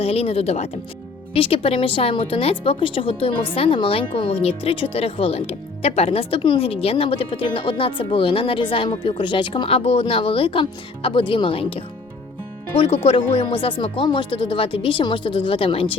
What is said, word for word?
взагалі не додавати. Трішки перемішаємо тунець, поки що готуємо все на маленькому вогні три-чотири хвилинки. Тепер наступний інгредієнт, нам буде потрібна одна цибулина, нарізаємо півкружечком, або одна велика, або дві маленьких. Цибульку коригуємо за смаком, можете додавати більше, можете додавати менше.